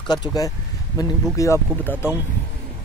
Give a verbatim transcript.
कर चुका है। मैं नींबू की आपको बताता हूँ।